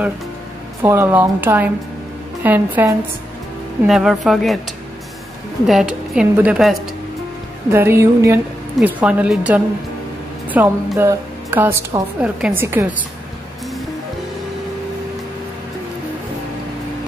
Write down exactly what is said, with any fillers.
for a long time. And fans, never forget that in Budapest the reunion is finally done from the cast of Erkensicus.